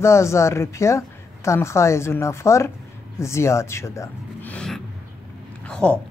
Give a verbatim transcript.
هزار روپیه تنخواه از اون نفر زیاد شده. خب